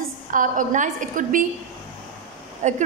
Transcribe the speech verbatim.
are organized. It could be it could